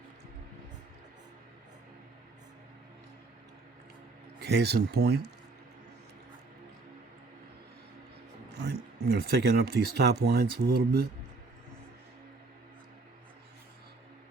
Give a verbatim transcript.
Case in point, right, I'm going to thicken up these top lines a little bit.